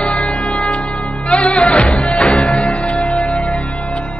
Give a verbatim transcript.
(no speech)